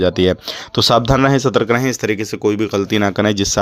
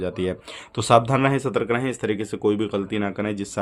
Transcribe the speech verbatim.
जाती है। तो सावधान रहें, सतर्क रहें, इस तरीके से कोई भी गलती ना करें जिससे